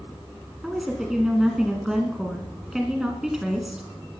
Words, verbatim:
How is it that you know nothing of Glencore? Can he not be traced?